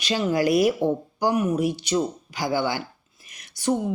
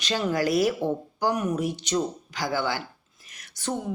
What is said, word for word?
വൃക്ഷങ്ങളെ ഒപ്പം മുറിച്ചു ഭഗവാൻ. സു